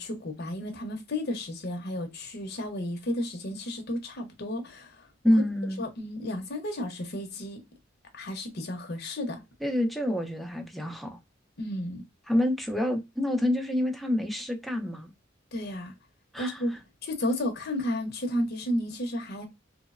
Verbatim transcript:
去古巴，因为他们飞的时间还有去夏威夷飞的时间其实都差不多，我会觉得嗯，说，嗯，两三个小时飞机还是比较合适的。对对，这个我觉得还比较好。嗯，他们主要闹腾就是因为他没事干嘛。对呀，但是去走走看看，去趟迪士尼其实还